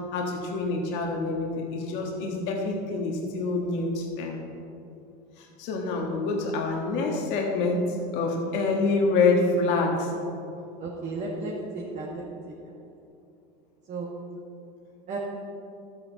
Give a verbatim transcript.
how to train a child and everything. It's just it's everything is still new to them. So now we'll go to our next segment of early red flags. Okay, let, let me take that. Let me take that. So, uh,